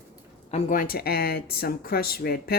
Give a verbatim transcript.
I'm going to add some crushed red pepper.